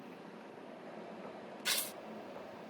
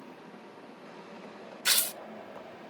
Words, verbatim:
(no speech)